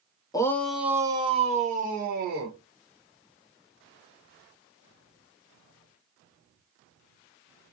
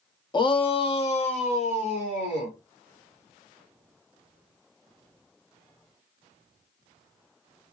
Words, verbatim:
Oh!